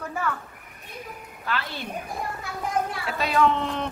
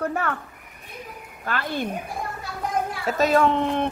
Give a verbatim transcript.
Ito na. Kain. Ito yung